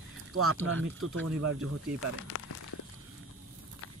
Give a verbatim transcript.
তো আপনার মৃত্যু তো অনিবার্য হতেই পারে।